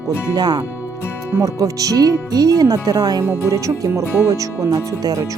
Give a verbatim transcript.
для морковчі і натираємо бурячок і морковочку на цю терочку.